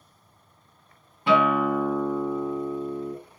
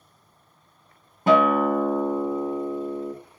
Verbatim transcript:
(no speech)